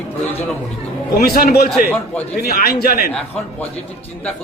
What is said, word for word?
প্রয়োজনও মনে করি। কমিশন বলছে তিনি আইন জানেন, এখন পজিটিভ চিন্তা